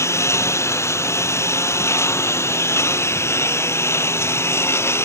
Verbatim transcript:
(no speech)